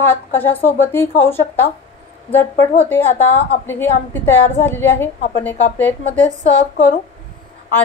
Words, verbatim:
भात कशासोबतही खाऊ शकता, झटपट होते। आता आपली ही आमटी तयार झालेली आहे, आपण एका प्लेटमध्ये सर्व करू।